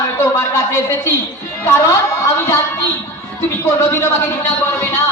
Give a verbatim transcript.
তোমার কাছে এসেছি কারণ আমি জানছি তুমি কোনোদিনও আমাকে ঘৃণা করবে না।